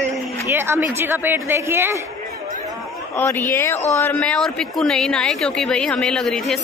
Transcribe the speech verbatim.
ये अमित जी का पेट देखिए, और ये और मैं और पिक्कू नहीं नहाए क्योंकि भाई हमें लग रही थी